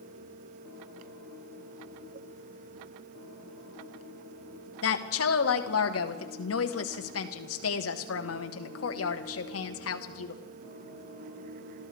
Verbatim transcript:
That cello-like Largo with its noiseless suspension stays us for a moment in the courtyard of Chopin's House Beautiful.